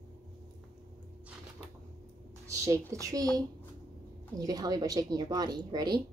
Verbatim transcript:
Shake the tree. And you can help me by shaking your body. Ready?